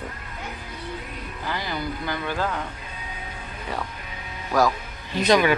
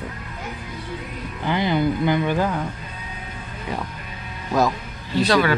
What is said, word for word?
I don't remember that. Yeah. Well, he's over there.